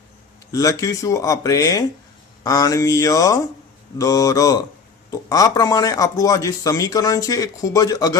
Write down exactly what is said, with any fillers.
લખ્યું શું આપણે? આણ્વીય દર. તો આ પ્રમાણે આપણું આ જે સમીકરણ છે એ ખૂબ જ અગત્યનું